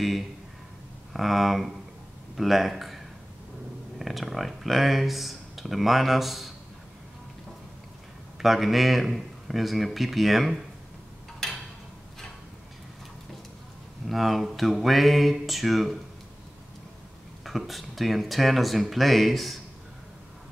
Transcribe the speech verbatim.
um, black at the right place, to the minus, plug it in using a P P M. Now the way to put the antennas in place